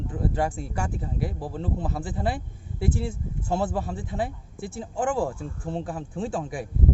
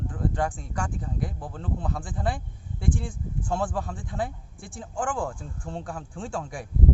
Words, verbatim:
drugs नि काति खांगे बब नुखुमा हामजे थानाय तेचिनि समाज बा हामजे थानाय तेचिनि अरबो जों थुमुं गाहाम थुङै दंखाय